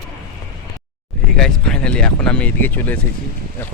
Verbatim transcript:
এই guys finally এখন আমি এদিকে চলে এসেছি। এখন